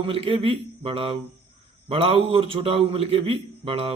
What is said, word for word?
मिलके भी बड़ा ऊ, बड़ा ऊ और छोटा ऊ मिलके भी बड़ा ऊ।